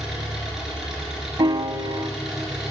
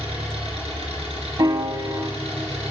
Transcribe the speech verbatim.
(no speech)